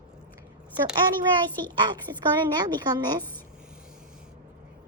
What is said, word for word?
So anywhere I see X, it's going to now become this.